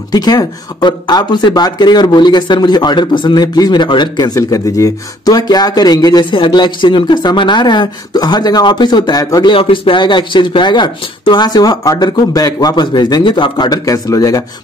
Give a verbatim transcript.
ठीक है। और आप उनसे बात करेंगे और बोलेगा सर मुझे ऑर्डर पसंद नहीं, प्लीज मेरा ऑर्डर कैंसिल कर दीजिए। तो वह क्या करेंगे, जैसे अगला एक्सचेंज उनका सामान आ रहा है तो हर जगह ऑफिस होता है, तो अगले ऑफिस पे आएगा, एक्सचेंज पे आएगा, तो वहां से वह ऑर्डर को बैक वापस भेज देंगे, तो आपका ऑर्डर कैंसिल हो जाएगा।